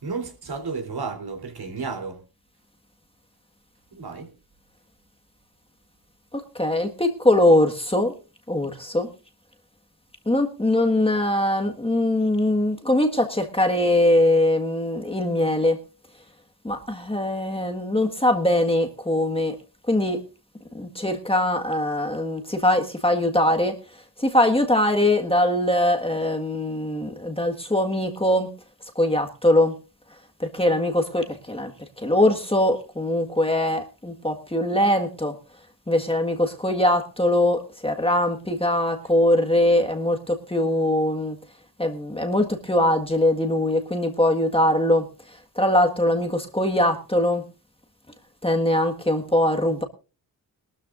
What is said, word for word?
non sa dove trovarlo perché è ignaro. Vai. Ok, il piccolo orso, orso non, non, eh, mm, comincia a cercare mm, il miele, ma eh, non sa bene come, quindi cerca, eh, si fa, si fa aiutare, si fa aiutare dal, ehm, dal suo amico scoiattolo. Perché l'amico scoiattolo? Perché, la- perché l'orso comunque è un po' più lento, invece l'amico scoiattolo si arrampica, corre, è molto più, è, è molto più agile di lui e quindi può aiutarlo. Tra l'altro l'amico scoiattolo tende anche un po' a rubare.